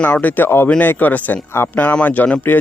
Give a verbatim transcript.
নাটকটিতে অভিনয় করেছেন আপনার আমার জনপ্রিয়